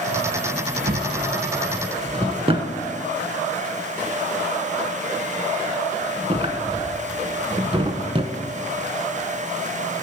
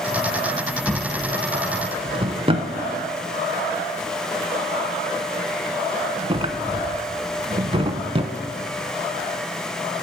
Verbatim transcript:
(no speech)